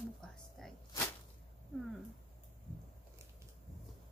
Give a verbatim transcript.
bukaしたい。うん。